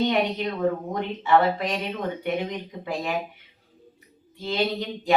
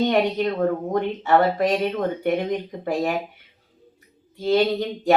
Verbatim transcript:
அருகில் ஒரு ஊரில் அவர் பெயரில் ஒரு தெருவிற்கு பெயர் தேனியின்